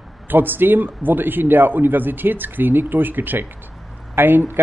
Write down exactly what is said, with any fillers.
Trotzdem wurde ich in der Universitätsklinik durchgecheckt. Ein